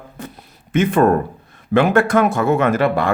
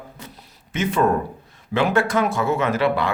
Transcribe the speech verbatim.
before. 명백한 과거가 아니라 마